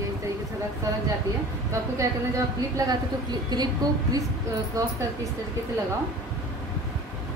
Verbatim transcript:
इस तरीके से सरक जाती है। तो आपको क्या करना है, जब आप क्लिप लगाते हो तो क्लिप को क्रीज क्रॉस करके इस तरीके से लगाओ।